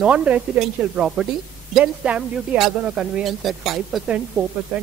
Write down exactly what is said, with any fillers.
non-residential property, then stamp duty as on a conveyance at five percent, four percent,